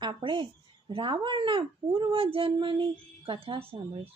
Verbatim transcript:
આપણે રાવણના પૂર્વજન્મની કથા સાંભળીશું।